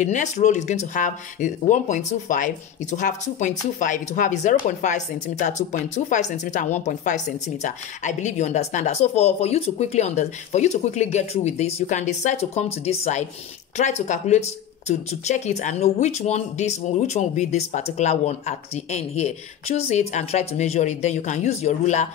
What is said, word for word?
The next roll is going to have one point two five, it will have two point two five, it will have zero point five centimeter, two point two five centimeter, and one point five centimeter. I believe you understand that. So for, for you to quickly under, for you to quickly get through with this, you can decide to come to this side, try to calculate to to check it and know which one this which one will be this particular one at the end here. Choose it and try to measure it. Then you can use your ruler